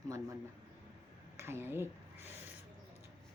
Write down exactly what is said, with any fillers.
मन मनमा खाएँ है।